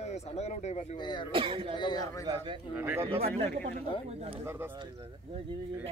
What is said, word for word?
సన్నగా ఉంటాయి మరి